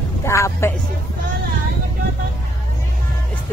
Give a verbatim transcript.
Capek sih.